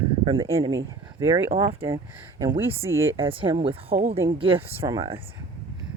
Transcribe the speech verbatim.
from the enemy very often, and we see it as him withholding gifts from us.